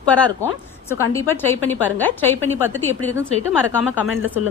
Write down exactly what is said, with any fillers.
சூப்பரா இருக்கும். ஸோ கண்டிப்பா ட்ரை பண்ணி பாருங்க. ட்ரை பண்ணி பார்த்துட்டு எப்படி இருக்குன்னு சொல்லிட்டு மறக்காம கமெண்ட்ல சொல்லுங்க.